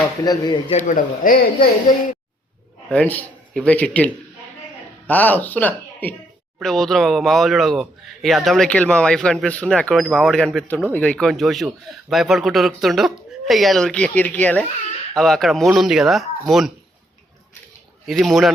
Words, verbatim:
పిల్లలు ఎగ్జైట్మెంట్ అవ్వ ఏ enjoy enjoy friends. ఇవే చిట్టీలు వస్తున్నా ఇప్పుడే పోతున్నాం. మా వాళ్ళు కూడా ఈ అద్దంలోకి వెళ్ళి మా వైఫ్ కనిపిస్తుంది, అక్కడ నుంచి మావాడు కనిపిస్తుండు. ఇక ఇక్కడ జోషు భయపడుకుంటూ ఉరుకుతుండు. ఇవాళ ఉరికి ఇరికియాలి. అవి అక్కడ మూన్ ఉంది కదా, మూన్ ఇది మూన్